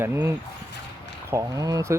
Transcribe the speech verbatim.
เหมือนของซื้อ